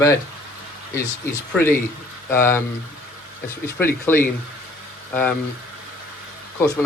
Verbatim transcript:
bed is is pretty um, it's, it's pretty clean. Um, of course, when